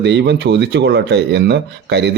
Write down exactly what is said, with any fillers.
ദൈവം ചോദിച്ചു കൊള്ളട്ടെ എന്ന് കരുതി